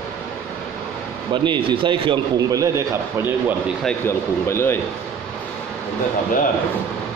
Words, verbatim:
บัดนี้สิใส่เครื่องปรุงไปเลยเด้อครับพอใหญ่อ้วนสิใส่เครื่องปรุงไปเลยผมได้ครับเด้อ